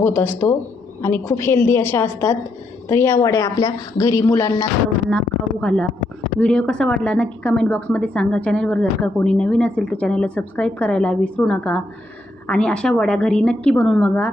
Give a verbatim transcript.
होत असतो आणि खूप हेल्दी अशा असतात. तर या वड्या आपल्या घरी मुलांना सर्वांना खाऊ घाला. व्हिडिओ कसा वाटला नक्की कमेंट बॉक्समध्ये सांगा. चॅनलवर जर का कोणी नवीन असेल तर चॅनलला सबस्क्राईब करायला विसरू नका आणि अशा वड्या घरी नक्की बनवून बघा.